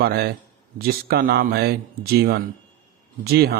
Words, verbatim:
पर है जिसका नाम है जीवन। जी हाँ,